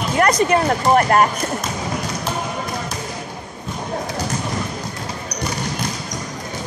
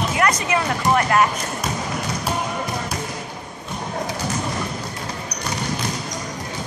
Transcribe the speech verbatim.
You guys should give him the pull it back.